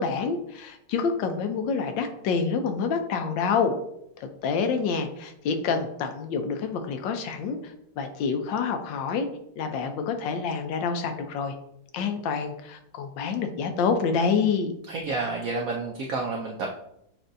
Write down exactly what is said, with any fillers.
bản, chưa có cần phải mua cái loại đắt tiền lúc mà mới bắt đầu đâu. Thực tế đó nha, chỉ cần tận dụng được cái vật liệu có sẵn và chịu khó học hỏi là bạn vừa có thể làm ra rau sạch được rồi, an toàn, còn bán được giá tốt nữa đây. Thấy giờ vậy là mình chỉ cần là mình tập